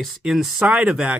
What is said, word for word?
inside of Act